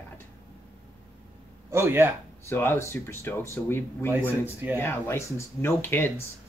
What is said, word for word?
Oh yeah. So I was super stoked. So we we licensed, went, yeah. yeah, licensed, no kids.